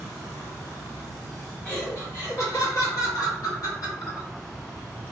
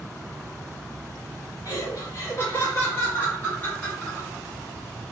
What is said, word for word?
(no speech)